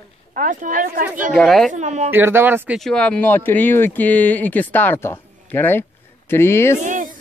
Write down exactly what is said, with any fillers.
Gerai, ir dabar skaičiuojam nuo trijų iki, iki starto. Gerai? Trys.